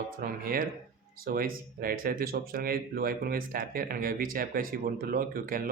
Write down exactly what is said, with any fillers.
from here. So guys, right side this option guys, blue icon guys, tap here, and guys which app guys you want to lock, you can lock.